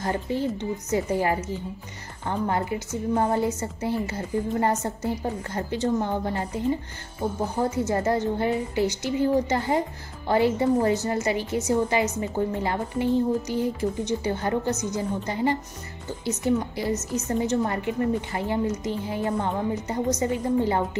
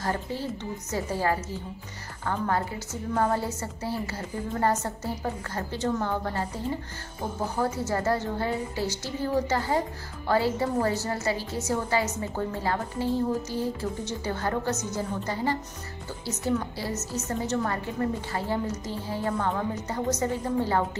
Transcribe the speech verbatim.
घर पे ही दूध से तैयार की हूँ। आप मार्केट से भी मावा ले सकते हैं, घर पे भी बना सकते हैं, पर घर पे जो मावा बनाते हैं ना वो बहुत ही ज़्यादा जो है टेस्टी भी होता है और एकदम ओरिजिनल तरीके से होता है। इसमें कोई मिलावट नहीं होती है, क्योंकि जो त्योहारों का सीज़न होता है ना तो इसके इस समय जो मार्केट में मिठाइयाँ मिलती हैं या मावा मिलता है वो सब एकदम मिलावटी